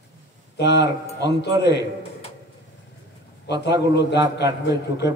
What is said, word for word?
তার অন্তরে কথাগুলো দাগ কাটবে, চোখে